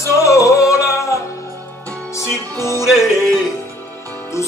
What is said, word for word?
sola, si pure tu